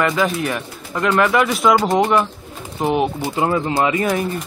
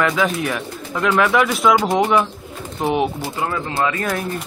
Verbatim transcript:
मैदा ही है। अगर मैदा डिस्टर्ब होगा तो कबूतरों में बीमारियाँ आएंगी।